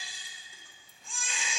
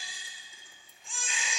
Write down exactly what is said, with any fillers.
(no speech)